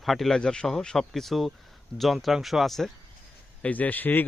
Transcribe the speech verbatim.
Fertiliser সহ সবকিছু যন্ত্রাংশ আছে। এই যে সিঁড়ি